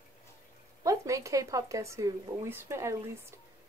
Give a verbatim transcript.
Let's make K-pop Guess Who, but we spent at least